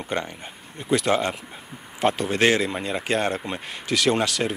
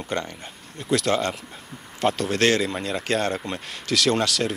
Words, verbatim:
Ucraina, e questo ha fatto vedere in maniera chiara come ci sia una servitù